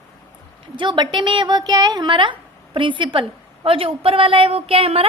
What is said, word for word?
जो बट्टे में है वो क्या है हमारा प्रिंसिपल, और जो ऊपर वाला है वो क्या है हमारा